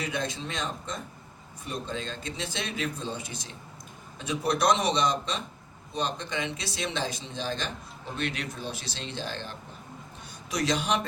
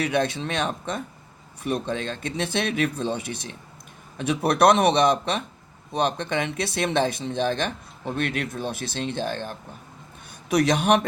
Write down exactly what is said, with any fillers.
Direction में आपका flow करेगा, कितने से, ड्रिफ्ट वेलोसिटी से। और जो प्रोटॉन होगा आपका वो आपका करंट के सेम डायरेक्शन में जाएगा, वो भी ड्रिफ्ट वेलोसिटी से ही जाएगा आपका। तो यहाँ पे